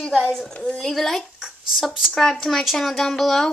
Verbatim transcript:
You guys leave a like, subscribe to my channel down below.